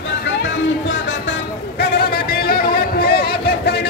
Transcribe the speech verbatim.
Swagatam, swagatam. Kamera di luar waktu atau final.